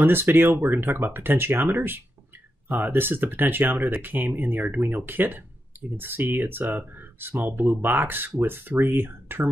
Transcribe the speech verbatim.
In this video, we're going to talk about potentiometers. Uh, this is the potentiometer that came in the Arduino kit. You can see it's a small blue box with three terminals.